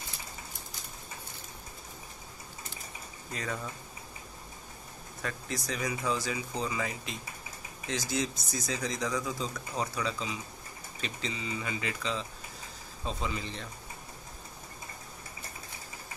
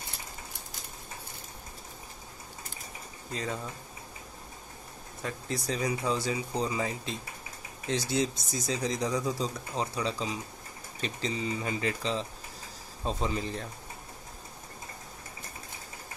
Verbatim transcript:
ये रहा thirty seven thousand four ninety. H D F C से ख़रीदा था तो, तो और थोड़ा कम फिफ्टीन हंड्रेड का ऑफ़र मिल गया।